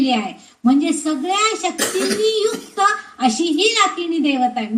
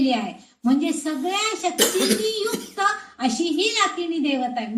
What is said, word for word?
आहे, म्हणजे सगळ्या शक्तींनी युक्त अशी ही नाकिनी देवता आहे.